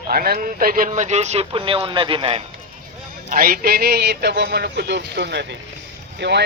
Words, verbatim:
అనంత జన్మ చేసే పుణ్యం ఉన్నది నాయన, అయితేనే ఈ తప మనకు దొరుకుతున్నది.